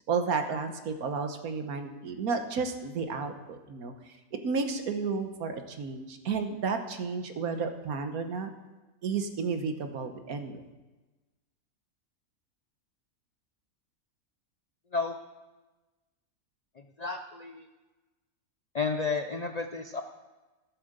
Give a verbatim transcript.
Well, that landscape allows for humanity, not just the output, you know. It makes room for a change. And that change, whether planned or not, is inevitable anyway. You know, exactly. And the innovators